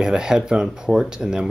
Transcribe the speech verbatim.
We have a headphone port, and then